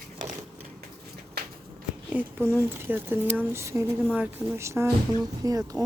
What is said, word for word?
Evet, bunun fiyatını yanlış söyledim arkadaşlar. Bunun fiyatı